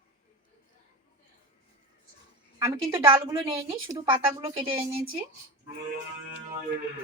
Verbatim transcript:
আমি কিন্তু ডালগুলো নিয়ে নিই, শুধু পাতাগুলো কেটে এনেছি।